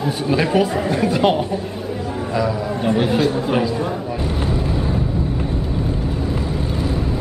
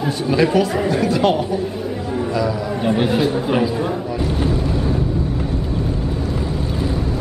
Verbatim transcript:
Une réponse dans, euh, dans votre histoire.